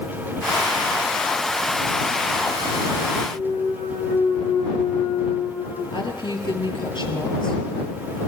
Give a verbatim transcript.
Add a few thinly cut shallots.